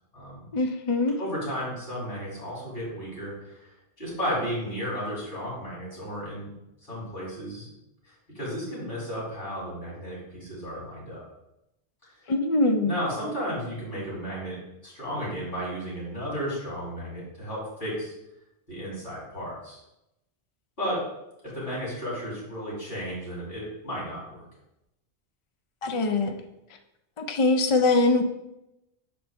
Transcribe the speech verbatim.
Mm-hmm. Over time, some magnets also get weaker just by being near other strong magnets or in some places, because this can mess up how the magnetic pieces are lined up. Mm. Now, sometimes you can make a magnet strong again by using another strong magnet to help fix the inside parts. But if the magnet structures really change, then it might not work. Got it. Okay, so then